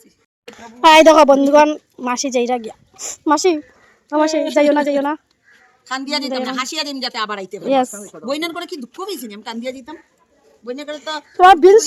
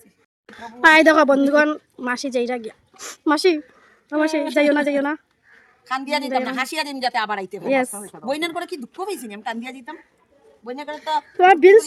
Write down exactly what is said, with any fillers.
I দেখো বন্ধুগণ মাসি যাইরা গিয়া মাসি মাসি যাইও না যাইও না কান্দিয়া দিতাম না হাসিয়া দিন যাতে আবার আইতে পারে বইনার করে কি দুঃখ হইছে আমি কান্দিয়া দিতাম বইনা করে তো তোমার বিল